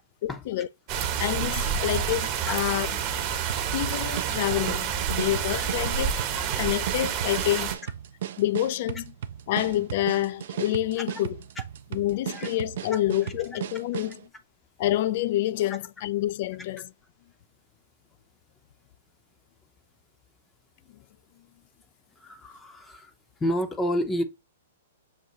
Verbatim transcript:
festival, and this like is uh, seasonal traveling. They work like is connected like a devotions and with a livelihood. And this creates a local economies around the religions and the centers. Not all e-